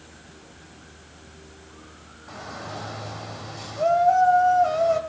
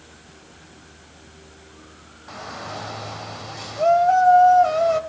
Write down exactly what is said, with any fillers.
(no speech)